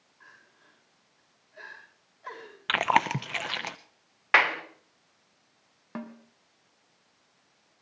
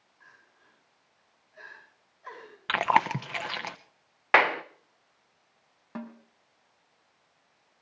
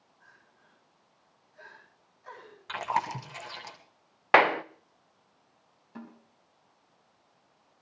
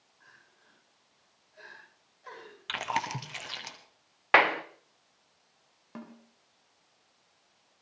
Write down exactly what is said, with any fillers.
(no speech)